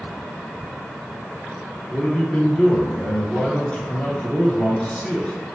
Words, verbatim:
What have you been doing, man? Why don't you come out to Woodlawn to see us?